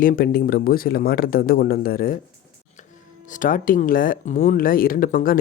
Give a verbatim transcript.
William Bentinck பிரபு சில மாற்றத்தை வந்து கொண்டு வந்தார். ஸ்டார்டிங்கில் மூணில் இரண்டு பங்காக